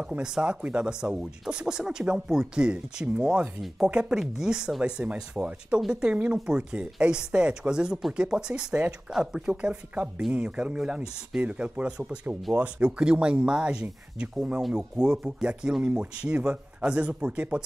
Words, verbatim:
começar a cuidar da saúde. Então, se você não tiver um porquê que te move, qualquer preguiça vai ser mais forte. Então, determina um porquê. É estético? Às vezes o porquê pode ser estético. Cara, porque eu quero ficar bem, eu quero me olhar no espelho, eu quero pôr as roupas que eu gosto, eu crio uma imagem de como é o meu corpo e aquilo me motiva. Às vezes o porquê pode